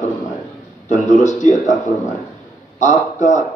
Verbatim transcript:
फरमाए, तंदुरुस्ती अता फरमाए, आपका